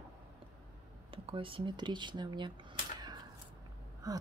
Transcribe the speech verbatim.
Такое симметричное у меня.